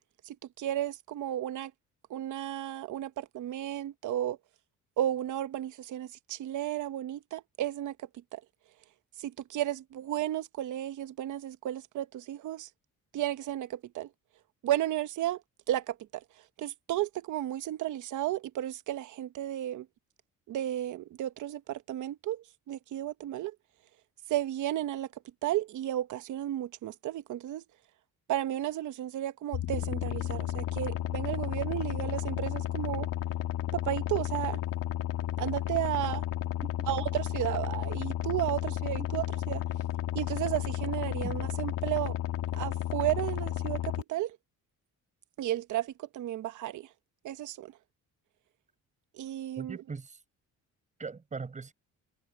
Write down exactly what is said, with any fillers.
Si tú quieres como una, una, un apartamento o una urbanización así chilera, bonita, es en la capital. Si tú quieres buenos colegios, buenas escuelas para tus hijos, tiene que ser en la capital. Buena universidad, la capital. Entonces todo está como muy centralizado y por eso es que la gente de, de, de otros departamentos de aquí de Guatemala se vienen a la capital y ocasionan mucho más tráfico. Entonces, para mí una solución sería como descentralizar, o sea, que venga el gobierno y le diga a las empresas como, papaito, o sea, ándate a, a otra ciudad, ¿va? Y tú a otra ciudad, y tú a otra ciudad. Y entonces así generarían más empleo afuera de la ciudad capital y el tráfico también bajaría. Esa es una. Y Oye, pues ca- para presidente.